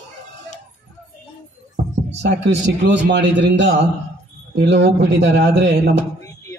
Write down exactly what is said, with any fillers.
ಸಾಕ್ರಿಸ್ಟಿ close ಮಾಡಿದ್ರಿಂದ ಎಲ್ಲ ಹೋಗ್ಬಿಟ್ಟಿದ್ದಾರೆ. ಆದರೆ ನಮ್ಮ